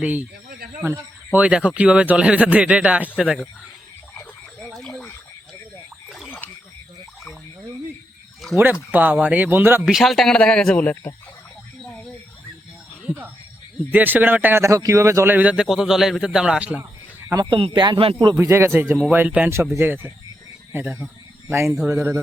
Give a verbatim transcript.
এই মানে ওই দেখো কিভাবে জলের ভিতর দিয়ে এটা এটা আসছে দেখো। ওরে বাবা রে বন্ধুরা, বিশাল ট্যাংরা দেখা গেছে বলে একটা দেড়শো গ্রামের ট্যাংরা। দেখো কিভাবে জলের ভিতর দিয়ে, কত জলের ভিতর দিয়ে আমরা আসলাম। আমার তো প্যান্ট ম্যান্ট পুরো ভিজে গেছে, এই যে মোবাইল প্যান্ট সব ভিজে গেছে। এই দেখো লাইন ধরে ধরে ধরে